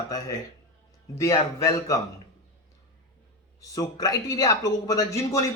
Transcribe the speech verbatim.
आता है, they are welcomed. So criteria आप लोगों को पता, जिनको नहीं